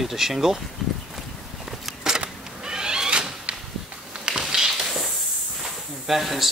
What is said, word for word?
The shingle. And back inside.